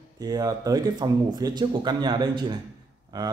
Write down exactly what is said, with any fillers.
Thì tới cái phòng ngủ phía trước của căn nhà đây anh chị này, à,